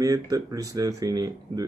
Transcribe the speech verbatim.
huit plus l'infini de